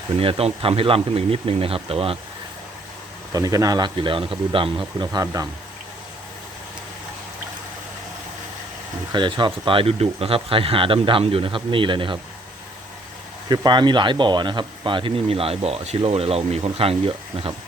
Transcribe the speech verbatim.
ตัวนี้ต้องทำให้ล่ำขึ้นอีกนิดนึงนะครับแต่ว่าตอนนี้ก็น่ารักอยู่แล้วนะครับดูดำครับคุณภาพดำใครจะชอบสไตล์ดุๆนะครับใครหาดำๆอยู่นะครับนี่เลยนะครับคือปลามีหลายบ่อนะครับปลาที่นี่มีหลายบ่อชิโร่เลยเรามีค่อนข้างเยอะนะครับ